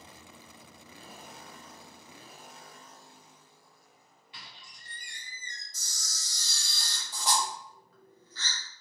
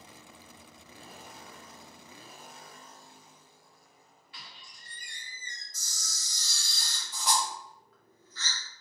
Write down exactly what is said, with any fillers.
(no speech)